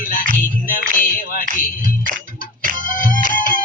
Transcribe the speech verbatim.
la in the way